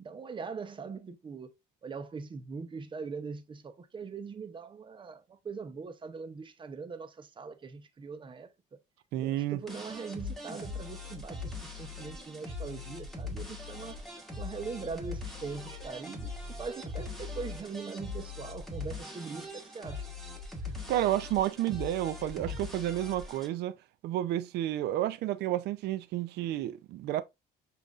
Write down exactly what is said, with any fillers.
dar uma olhada, sabe? Tipo, olhar o Facebook, o Instagram desse pessoal, porque às vezes me dá uma, uma coisa boa, sabe? Eu lembro do Instagram da nossa sala que a gente criou na época. E eu acho que eu Sim. vou dar uma revisitada pra ver se bate esses sentimentos de nostalgia, sabe? E a gente dá uma, uma relembrada desses tempos, cara. E, e faz o que depois reunir mais um pessoal, conversa sobre isso, o que é que você acha? Cara, eu acho uma ótima ideia. Eu vou fazer, acho que eu vou fazer a mesma coisa. Eu vou ver se. Eu acho que ainda tem bastante gente que a gente gra-